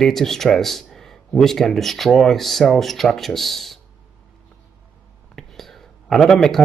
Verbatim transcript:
oxidative stress, which can destroy cell structures. Another mechanism